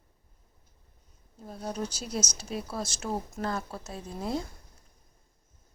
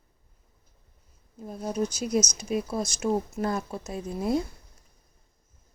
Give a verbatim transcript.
ಇವಾಗ ರುಚಿಗೆ ಎಷ್ಟು ಬೇಕೋ ಅಷ್ಟು ಉಪ್ಪನ್ನ ಹಾಕ್ಕೋತಾ ಇದ್ದೀನಿ.